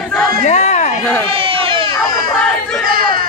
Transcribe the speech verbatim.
Yeah.